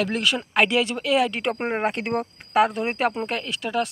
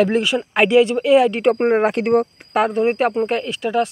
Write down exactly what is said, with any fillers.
Application I D আহি যাব। এই আই ডিটো আপোনালোকে ৰাখি দিব। তাৰ জৰিয়তে আপোনালোকে ষ্টেটাছ